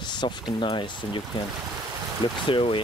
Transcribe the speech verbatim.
soft and nice, and you can look through it.